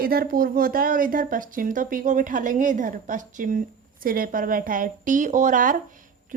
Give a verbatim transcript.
इधर पूर्व होता है और इधर पश्चिम, तो पी को बिठा लेंगे इधर, पश्चिम सिरे पर बैठा है। टी और आर